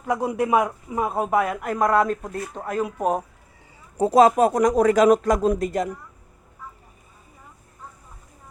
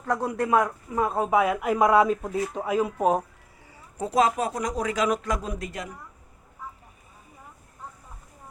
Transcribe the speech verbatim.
Lagundi mga kaubayan ay marami po dito. Ayun po. Kukuha po ako ng oregano at lagundi dyan.